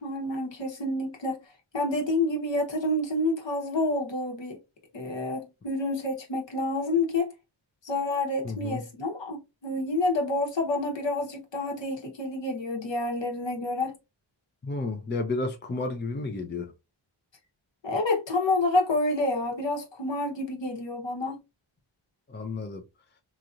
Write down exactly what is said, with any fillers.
Aynen kesinlikle. Ya dediğin gibi yatırımcının fazla olduğu bir e, ürün seçmek lazım ki zarar Hı hı. etmeyesin ama e, yine de borsa bana birazcık daha tehlikeli geliyor diğerlerine göre. Hı. Ya biraz kumar gibi mi geliyor? Evet tam olarak öyle ya. Biraz kumar gibi geliyor bana. Anladım.